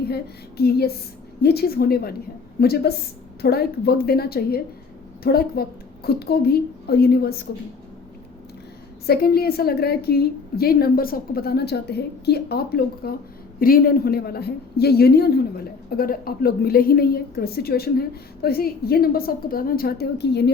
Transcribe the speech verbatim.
है कि यस ये चीज़ होने वाली है, मुझे बस थोड़ा एक वक्त देना चाहिए, थोड़ा एक वक्त खुद को भी और यूनिवर्स को भी। सेकेंडली ऐसा लग रहा है कि ये नंबर्स आपको बताना चाहते हैं कि आप लोगों का रीयूनियन होने वाला है, ये यूनियन होने वाला है। अगर आप लोग मिले ही नहीं है, क्रॉस सिचुएशन है, तो ऐसे ये नंबर्स आपको बताना चाहते हो कि यूनियन